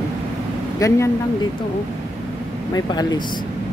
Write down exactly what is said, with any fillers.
Ganyan lang dito, oh. May paalis.